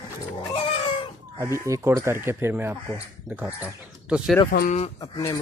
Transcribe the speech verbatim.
तो अभी एक और करके फिर मैं आपको दिखाता हूँ। तो सिर्फ हम अपने